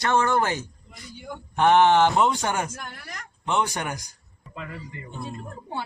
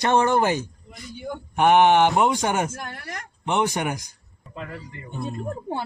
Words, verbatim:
પાછા વળો ભાઈ. હા બહુ સરસ બહુ સરસ.